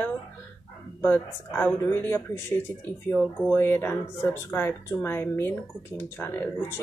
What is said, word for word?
but I would really appreciate it if you all go ahead and subscribe to my main cooking channel, which